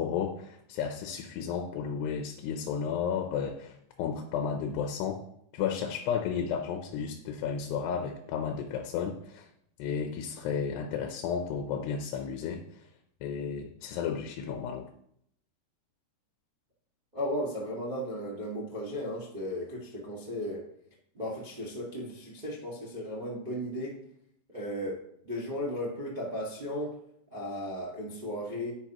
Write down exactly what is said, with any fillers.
euros. C'est assez suffisant pour louer ce qui est sonore, euh, prendre pas mal de boissons. Tu vois, je cherche pas à gagner de l'argent, c'est juste de faire une soirée avec pas mal de personnes et qui serait intéressante, on va bien s'amuser. Et c'est ça l'objectif normalement. Ah ouais, ça a vraiment l'air d'un d'un beau projet, hein. Je te, écoute, je te conseille. euh, ben, en fait, je te souhaite que du succès. Je pense que c'est vraiment une bonne idée euh, de joindre un peu ta passion à une soirée